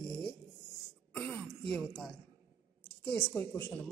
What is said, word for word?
ये ये होता है, ठीक है। इसको क्वेश्चन नंबर